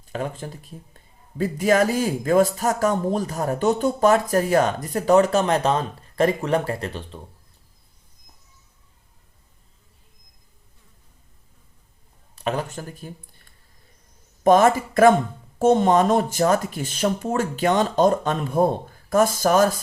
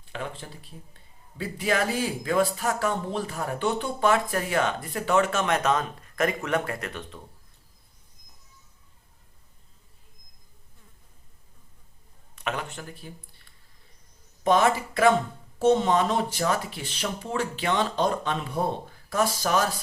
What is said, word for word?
अगला क्वेश्चन देखिए, विद्यालय व्यवस्था का मूलधार है। दोस्तों पाठचर्या, जिसे दौड़ का मैदान करिकुलम कहते हैं दोस्तों। अगला क्वेश्चन देखिए, पाठ्यक्रम को मानव जाति के संपूर्ण ज्ञान और अनुभव का सार